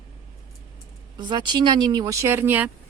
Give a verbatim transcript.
zacina niemiłosiernie.